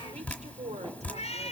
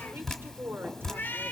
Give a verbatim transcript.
(no speech)